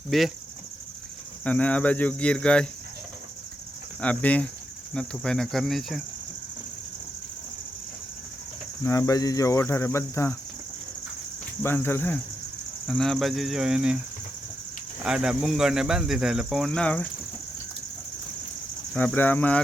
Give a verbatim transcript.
બે અને આ બાજુ ગીર ગાય આ બે નથુભાઈના ઘરની છે અને આ બાજુ જો ઓઢારે બધા બાંધેલ છે અને આ બાજુ જો એને આડા બુંગળને બાંધી દીધા એટલે પવન ના આવે તો આપણે આમાં